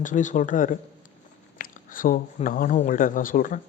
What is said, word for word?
சொல்லி சொல்கிறாரு. ஸோ நானும் உங்கள்கிட்ட தான் சொல்கிறேன்.